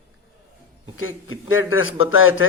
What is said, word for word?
Okay, कितने address बताए थे?